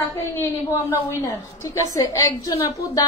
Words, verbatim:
নিয়ে নিব আমরা উইনার। ঠিক আছে, একজন আপু